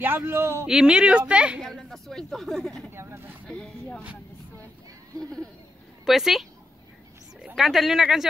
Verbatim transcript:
Diablo. Y mire diablo, usted. El diablo anda suelto. El diablo anda suelto. Pues sí. Cántenle una canción.